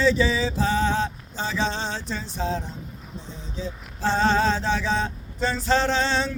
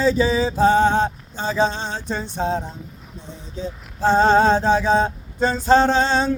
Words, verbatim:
내게 바다 같은 사랑, 내게 바다 같은 사랑.